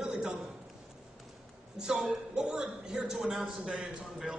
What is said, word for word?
really done that. And so what we're here to announce today is unveiled